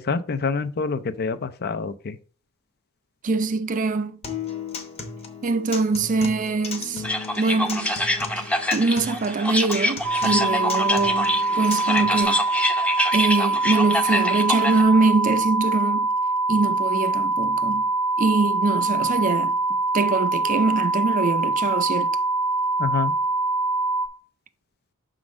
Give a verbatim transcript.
¿Estabas pensando en todo lo que te había pasado o qué? Yo sí creo. Entonces, W odpowiedniego bueno, klucza zaśrub lub nakrętki. no zapata me Potrzebujesz ayudó y uniwersalnego klucza luego, Tivoli, pues który como to que stosowuje się do większości eh, kształtów me śrub, lo fui a nakrętek i abrochar bombek. nuevamente el cinturón y no podía tampoco. Y no, o sea, o sea, ya te conté que antes me lo había abrochado, ¿cierto? Ajá.